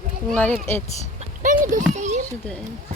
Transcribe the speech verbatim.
Bunlar hep et. Ben de göstereyim. Şu da et.